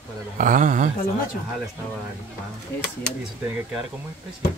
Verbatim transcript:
Para los, ah, para los machos. Ajá, le estaba el pan. Es cierto. Y eso tiene que quedar como especie.